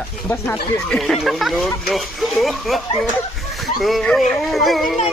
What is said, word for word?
बस हाथ